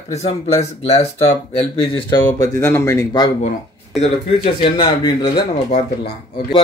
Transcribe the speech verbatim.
Prism Plus glass top L P G stove பத்தி தான் நம்ம இன்னைக்கு பார்க்க போறோம். இதோட features என்ன அப்படின்றதை நம்ம பார்த்திரலாம். ஓகே.